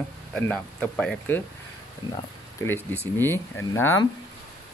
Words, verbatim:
enam. Tempat yang ke enam. Tulis di sini enam.